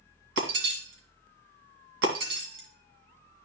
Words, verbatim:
(no speech)